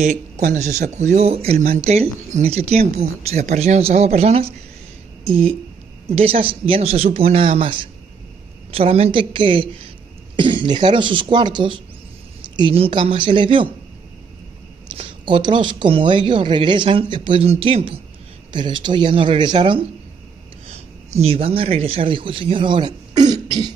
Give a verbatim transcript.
Cuando se sacudió el mantel, en ese tiempo, se aparecieron esas dos personas y de esas ya no se supo nada más. Solamente que dejaron sus cuartos y nunca más se les vio. Otros, como ellos, regresan después de un tiempo, pero estos ya no regresaron ni van a regresar, dijo el Señor ahora.